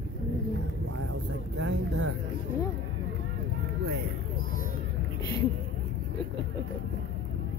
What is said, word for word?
Wow, that kinda. Yeah. Well.